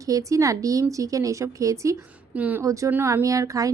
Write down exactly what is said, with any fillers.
খেয়েছি না, ডিম চিকেন এইসব খেয়েছি, ওর জন্য আমি আর খাই